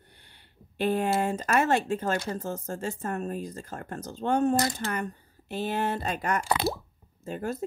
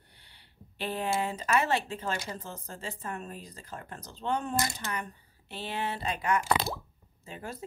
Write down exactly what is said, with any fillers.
And I like the color pencils, so this time I'm going to use the color pencils one more time. And I got, whoop, there goes the